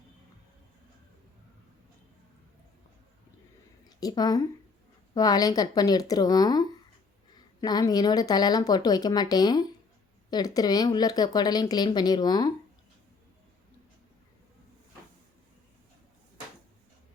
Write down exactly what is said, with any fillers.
இப்போ வாழையும் கட் பண்ணி எடுத்துருவோம். நான் மீனோட தலையெல்லாம் போட்டு வைக்க மாட்டேன், எடுத்துருவேன். உள்ளே இருக்க குடலையும் க்ளீன் பண்ணிடுவோம்.